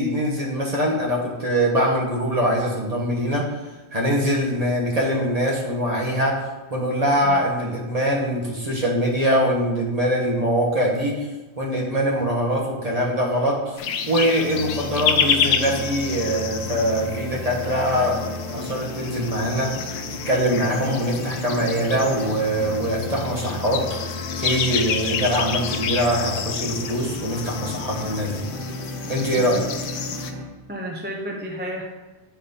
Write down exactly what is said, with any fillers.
ننزل مثلا، انا كنت بعمل جروب لو عايزه تنضم لينا، هننزل نكلم الناس ونوعيها ونقول لها ان الادمان في السوشيال ميديا وان ادمان المواقع دي وان ادمان المراهنات والكلام ده غلط، والمخدرات باذن الله في في دكاتره اصرت تنزل معانا نتكلم معاهم ونفتح كام عياده ويفتحوا مصحات في رجال اعمال كبيره هتخش بفلوس ونفتح مصحات للناس دي. انت ايه رايك؟ انا شايفه دي حاجه